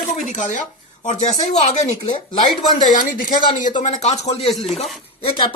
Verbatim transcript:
को भी दिखा दिया। और जैसे ही वो आगे निकले, लाइट बंद है यानी दिखेगा नहीं, ये तो मैंने कांच खोल दिया इसलिए दिखा। एक